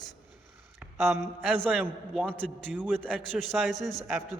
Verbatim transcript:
Um, as I want to do with exercises after